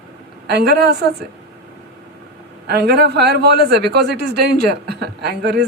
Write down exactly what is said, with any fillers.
अँगर हा असाच आहे. अँगर हा फायर बॉलच आहे because it is danger. अँगर is